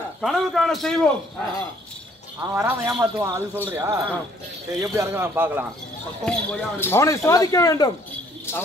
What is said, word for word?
கனவு காண செய்வோம். அவன் வராம ஏமாத்துவான், அது சொல்றியா? சரி, எப்படி இறங்கலாம் பாக்கலாம். அவனை சோதிக்க வேண்டும்.